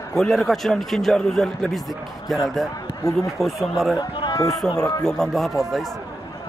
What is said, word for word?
Golleri kaçıran ikinci yarıda özellikle bizdik genelde. Bulduğumuz pozisyonları pozisyon olarak yoldan daha fazlayız.